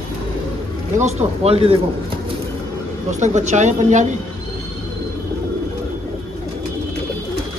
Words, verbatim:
देखो दोस्तों क्वालिटी देखो दोस्तों, बच्चा है पंजाबी